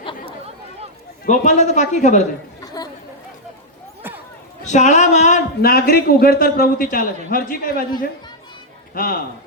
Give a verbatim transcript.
ગોપાલને તો પાકી ખબર છે. શાળામાં નાગરિક ઉઘડતર પ્રવૃત્તિ ચાલે છે. હરજી કઈ બાજુ છે? હા,